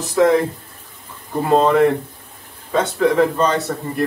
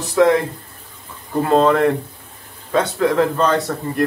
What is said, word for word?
Namaste. Good morning. Best bit of advice I can give